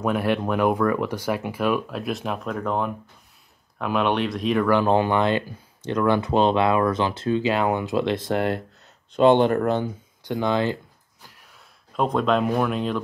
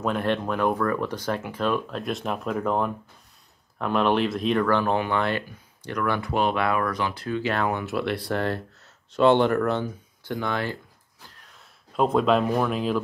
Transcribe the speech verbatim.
Went ahead and went over it with a second coat. I just now put it on. I'm going to leave the heater run all night. It'll run twelve hours on two gallons, what they say. So I'll let it run tonight. Hopefully by morning it'll